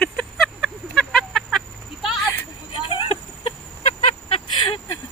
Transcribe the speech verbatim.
Itaas ko po yan.